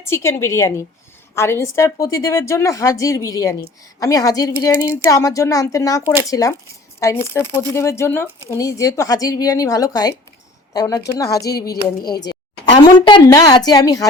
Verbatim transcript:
Chicken biryani, আর mister প্রতিদেবের জন্য হাজির বিরিয়ানি। আমি হাজির বিরিয়ানিটা আমার জন্য আনতে না করেছিলাম, তাই মিস্টার প্রতিদেবের জন্য, উনি যেহেতু হাজির বিরিয়ানি ভালো খায়, তাই ওনার জন্য হাজির বিরিয়ানি। এই যে এমনটা না যে আমি